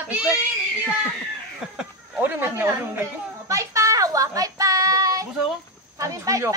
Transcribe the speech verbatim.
얼음에 그냥 얼음 내기? 어, 빠이빠이 하고 와, 빠이빠이. 무서워? 가민 빠이빠이.